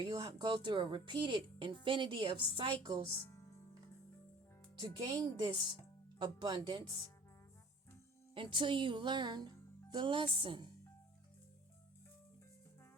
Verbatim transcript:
You'll go through a repeated infinity of cycles to gain this abundance until you learn the lesson.